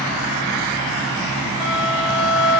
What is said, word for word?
(no speech)